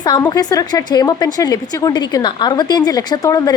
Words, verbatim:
സാമൂഹ്യ സുരക്ഷാ ക്ഷേമ പെൻഷൻ ലഭിച്ചുകൊണ്ടിരിക്കുന്ന അറുപത്തിയഞ്ച് ലക്ഷത്തോളം വരുന്ന